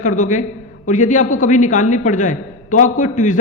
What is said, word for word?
कर दोगे। और यदि आपको कभी निकालनी पड़ जाए तो आप कोई ट्वीजर